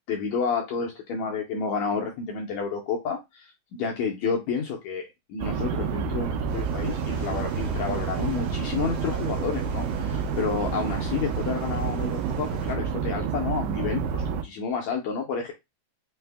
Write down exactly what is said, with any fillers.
debido a todo este tema de que hemos ganado recientemente la Eurocopa, ya que yo pienso que nosotros dentro de nuestro propio país infravalor- infravaloramos muchísimo a nuestros jugadores, ¿no? Pero aún así, después de haber ganado la Eurocopa, pues claro, esto te alza, ¿no? A un nivel pues, muchísimo más alto, ¿no? Por ejemplo,